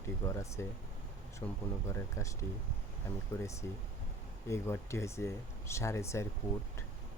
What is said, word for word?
একটি ঘর আছে। সম্পূর্ণ ঘরের কাজটি আমি করেছি। এই ঘরটি হয়েছে সাড়ে চার ফুট